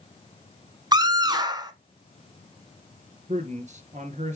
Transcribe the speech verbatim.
Prudence on her